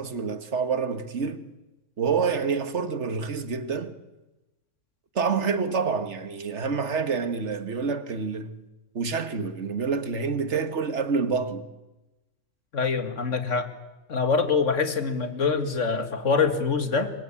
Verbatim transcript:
من اللي هتدفعه بره بكتير، وهو يعني افوردبل رخيص جدا. طعمه حلو طبعا، يعني اهم حاجه يعني اللي بيقول لك ال... وشكله، لانه بيقول لك العين بتاكل قبل البطن. ايوه عندك حق. انا برضو بحس ان ماكدونالدز آه، في حوار الفلوس ده